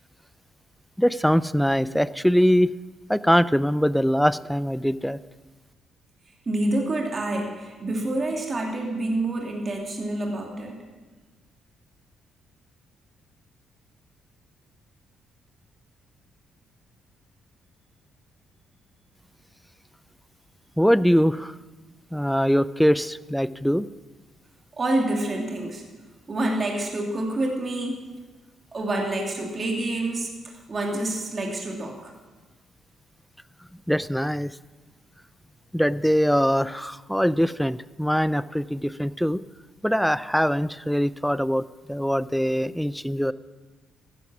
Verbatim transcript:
That sounds nice. Actually, I can't remember the last time I did that. Neither could I before I started being more intentional about it. What do you, uh, your kids like to do? All different things. One likes to cook with me, one likes to play games, one just likes to talk. That's nice. That they are all different. Mine are pretty different too, but I haven't really thought about the- what they each enjoy.